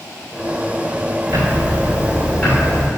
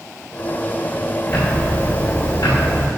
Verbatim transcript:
(no speech)